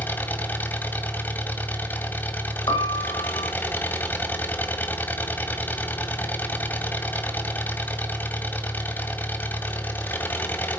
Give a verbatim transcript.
(no speech)